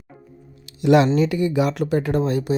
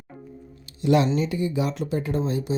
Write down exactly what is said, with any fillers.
ఇలా అన్నిటికీ ఘాట్లు పెట్టడం అయిపోయి